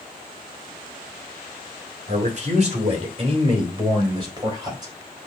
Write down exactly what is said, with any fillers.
I refuse to wed any maid born in this poor hut.